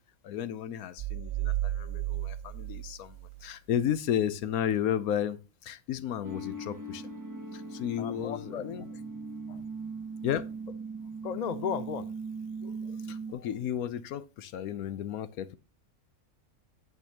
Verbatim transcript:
Or when the money has finished, then I start remembering, oh, my family is somewhere. There's this uh, scenario whereby this man was a truck pusher. So he I'm was, I wondering. think, yeah. Go, no, go on, go on. Okay, he was a truck pusher, you know, in the market.